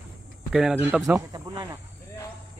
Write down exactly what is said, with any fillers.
Okay na na dyan, Tabs, no?